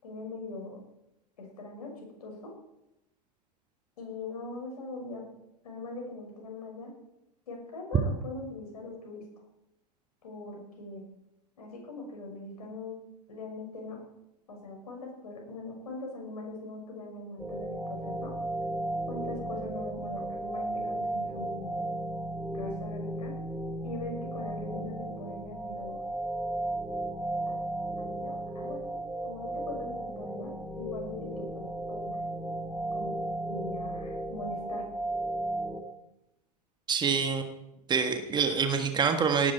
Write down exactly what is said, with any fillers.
tiene medio extraño, chistoso, y no es algo ya, además de que me tiran mala, que acá no lo puedo utilizar el turista, porque así como que los mexicanos realmente no, o sea, ¿cuántas, bueno, ¿cuántos animales no tuve en el mundo? No, ¿cuántas cosas no, bueno, animales dejan en su casa ahorita? Y ves que con la vivienda de por allá en el año, algo así, como no te puedo ver en el poema, igualmente que no como ni a molestar. Sí, te- el, el mexicano promedio